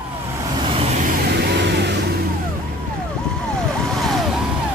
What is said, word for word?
(no speech)